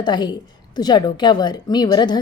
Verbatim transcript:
आहे. तुझ्या डोक्यावर मी वरदहस्त